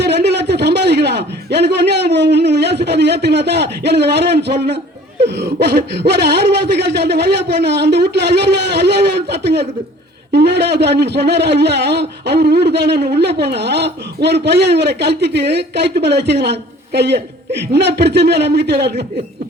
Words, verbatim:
ரெண்டு லட்சம் சம்பாதிக்கிறான். எனக்கு ஒண்ணு ஏசுறது ஏத்துனாதா எனக்கு வரேன்னு சொல்லணும். ஒரு ஆறு மாசம் கழிச்சு அந்த வழியா போன அந்த வீட்டுல ஐயோ ஐயோ சத்தம் கேக்குது. என்னடா அது அன்னைக்கு சொன்னாரு ஐயா அவர் வீடு தானே உள்ள போனா ஒரு பையன் இவரை கழட்டிட்டு கைத்து மேல வச்சுக்கிறான் கைய. என்ன பிரச்சனை நமக்கு தெரியாது.